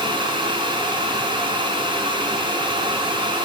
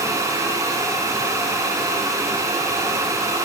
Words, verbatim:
(no speech)